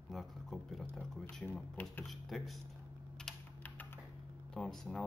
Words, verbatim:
Dakle, kopirate ako već ima postojeći tekst. To vam se nalazi